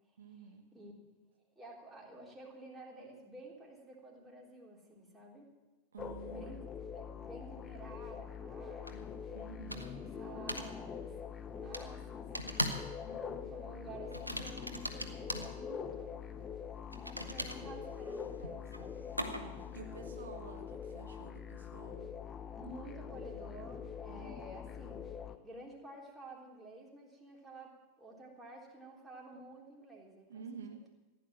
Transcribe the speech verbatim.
Uhum. E, e a, a, eu achei a culinária deles bem parecida com a do Brasil, assim, sabe? Bem, Uhum. bem temperada, saladas, doces. Agora eu senti que eu não tava esperando tanto, sabe? E o pessoal lá, o que que você achou do pessoal? Muito acolhedor. É, assim, grande parte falava inglês, mas tinha aquela outra parte que não falava muito inglês. Então você tinha Uhum. que